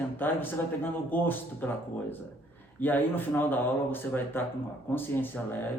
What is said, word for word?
E você vai pegando gosto pela coisa. E aí no final da aula você vai estar com uma consciência leve,